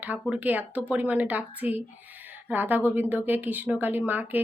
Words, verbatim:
ঠাকুরকে এত পরিমাণে ডাকছি, রাধা গোবিন্দকে, কৃষ্ণকালী মাকে,